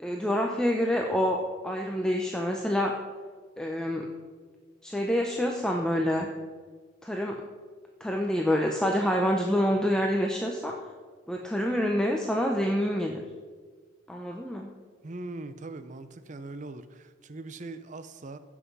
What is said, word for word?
Eee, coğrafyaya göre o ayrım değişiyor. Mesela, emm, şeyde yaşıyorsan, böyle, tarım tarım değil, böyle, sadece hayvancılığın olduğu yerde yaşıyorsan, böyle, tarım ürünleri sana zengin gelir. Anladın mı? Hmm, tabii mantıken öyle olur. Çünkü bir şey azsa